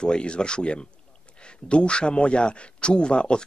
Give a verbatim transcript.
tvoje izvršujem. Duša moja čúva od